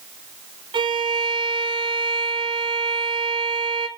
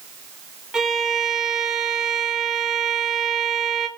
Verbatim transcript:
(no speech)